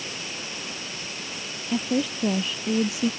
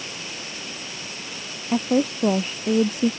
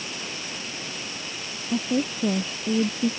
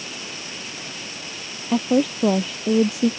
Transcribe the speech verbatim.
At first blush, it would seem